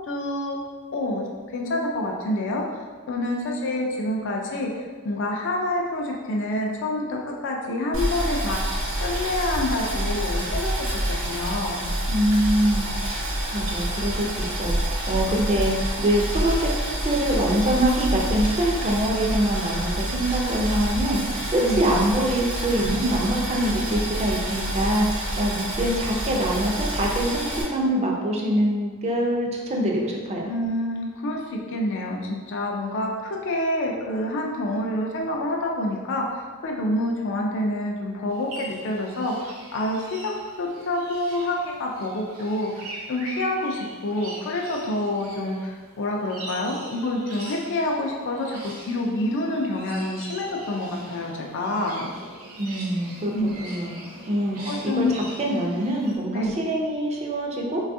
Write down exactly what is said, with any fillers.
그것도 어 괜찮을 것 같은데요. 저는 사실 지금까지 뭔가 하나의 프로젝트는 처음부터 끝까지 한 번에 다 끝내야 한다고 생각했었거든요. 음. 맞아요. 그러실 수 있어요. 어 근데 그 프로젝트를 완성하기가 좀 큰 덩어리로만 나눠서 생각을 하면 끝이 안 보일 수 있는 막막함을 느낄 수가 있으니까 어 이제 작게 나눠서 작은 성취도 한번 맛보시는 걸 추천드리고 싶어요. 음 그럴 수 있겠네요. 진짜 뭔가 크게 그 한 덩어리로 생각을 하다 보니까 그게 너무 저한테는 좀 버겁게 느껴져서 아 시작조차 하기가 버겁고 좀 피하고 싶고 그래서 더 좀 뭐라 그럴까요? 이걸 좀 회피하고 싶어서 자꾸 뒤로 미루는 경향이 심해졌던 것 같아요 제가. 음 그렇겠군요. 음 이걸 그래서 작게 나누면 뭔가 네. 실행이 쉬워지고